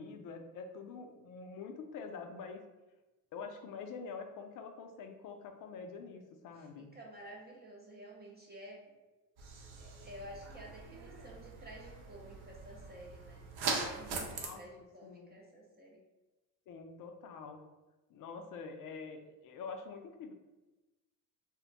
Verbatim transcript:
vida, é tudo muito pesado, mas eu acho que o mais genial é como que ela consegue colocar comédia nisso, sabe. Fica maravilhoso, realmente é é eu acho que é a definição de tragicômico essa série, né. É muito Nossa, tragicômica sim. essa série. Sim, total. Nossa, eh, eu acho muito incrível